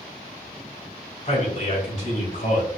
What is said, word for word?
Privately, I continue to call it